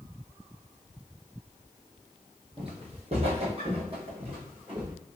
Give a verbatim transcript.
(no speech)